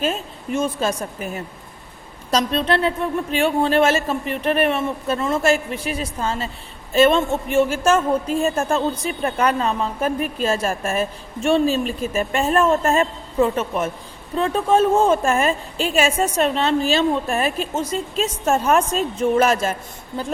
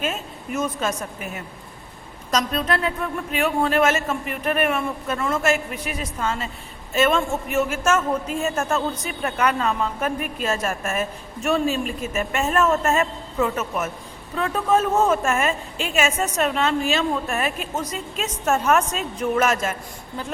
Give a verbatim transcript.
के यूज़ कर सकते हैं। कंप्यूटर नेटवर्क में प्रयोग होने वाले कंप्यूटर एवं उपकरणों का एक विशेष स्थान है एवं उपयोगिता होती है तथा उसी प्रकार नामांकन भी किया जाता है जो निम्नलिखित है। पहला होता है प्रोटोकॉल। प्रोटोकॉल वो होता है एक ऐसा सर्वनाम नियम होता है कि उसे किस तरह से जोड़ा जाए, मतलब